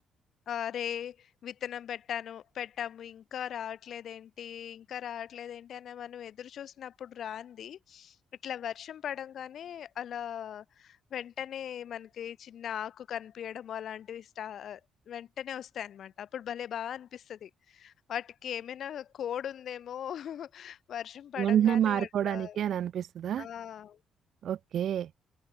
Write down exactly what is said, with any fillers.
అరే! విత్తనం పెట్టాను పెట్టాము ఇంకా రావట్లేదేంటి, ఇంకా రావట్లేదేంటి అని మనం ఎదురు చూసినప్పుడు రానిది, ఇట్లా వర్షం పడంగానే అలా వెంటనే మనకి చిన్న ఆకు కనిపియడం అలాంటివి స్టా వెంటనే వస్తాయన్నమాట. అప్పుడు భలే బా అనిపిస్తది. వాటికి ఏమైనా కోడ్ ఉందేమో వర్షం వెంటనే పడంగానే అట్లా మారిపోవడానికి అని అనిపిస్తదా? ఆ! ఓకే.